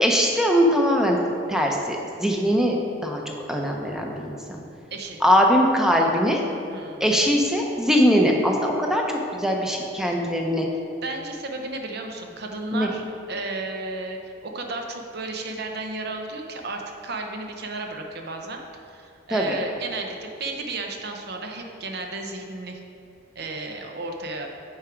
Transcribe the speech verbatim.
Eşi de onun tamamen tersi. Zihnini daha çok önem veren bir insan. Eşi. Abim kalbini, eşi ise zihnini. Aslında o kadar çok güzel bir şey kendilerini. Bence sebebi ne biliyor musun? Kadınlar e, o kadar çok böyle şeylerden yara alıyor ki artık kalbini bir kenara bırakıyor bazen. Tabii. E, genellikle belli bir yaştan sonra hep genelde zihnini e, ortaya